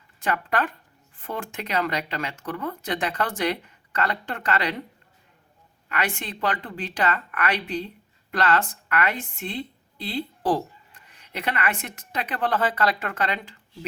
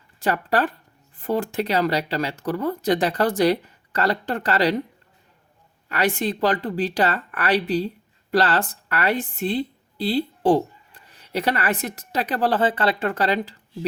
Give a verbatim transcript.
Chapter four থেকে আমরা একটা ম্যাথ করব, যে দেখাও যে collector current IC equal to beta IB plus আইসিইও। এখানে আইসিটাকে বলা হয় কালেক্টর কারেন্ট,